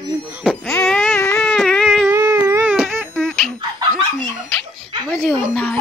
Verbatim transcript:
video nào